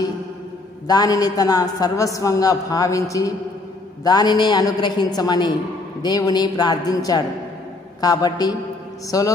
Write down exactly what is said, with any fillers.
దానిని తన సర్వస్వంగా భావించి దానినే అనుగ్రహించమని దేవుని ప్రార్థించాడు. కాబట్టి సొలొమోను